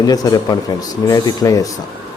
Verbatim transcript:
ఏం చేస్తారు చెప్పండి ఫ్రెండ్స్, నేనైతే ఇట్లా చేస్తాను.